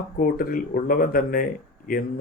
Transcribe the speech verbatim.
കൂട്ടരിൽ ഉള്ളവൻ തന്നെ എന്ന്